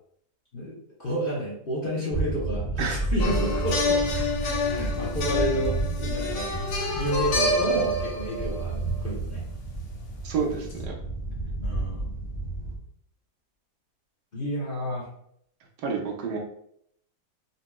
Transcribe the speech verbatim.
で、こう、わかんない、大谷翔平とか、そういうこう、憧れの、なんか、有名人とかも結構影響が来るよね。そうですね。やっうん。いやー、ぱり僕も